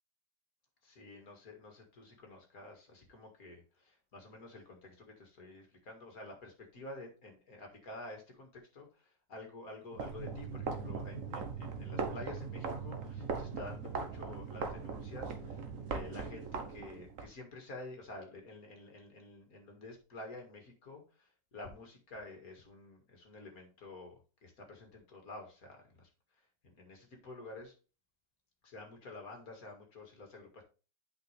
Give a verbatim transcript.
Sí, no sé, no sé tú si conozcas así como que más o menos el contexto que te estoy explicando, o sea, la perspectiva de, en- eh, aplicada a este contexto, algo, algo, algo de ti, por ejemplo, en, en- en- en las playas en México se está dando mucho las denuncias de la gente que, que siempre se ha, o sea, en, en- en- en- en donde es playa en México, la música e- es un, es un elemento que está presente en todos lados, o sea, en las, en, en este tipo de lugares se da mucho la banda, se da mucho las agrupaciones